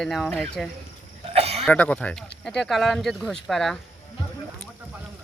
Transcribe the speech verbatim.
নেওয়া হয়েছে। এটা কোথায়? এটা কালারামজাদ ঘোষপাড়া।